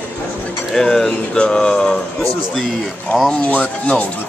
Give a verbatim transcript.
And uh, this is the omelet, no, the